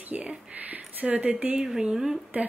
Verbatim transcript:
year. So the D ring definitely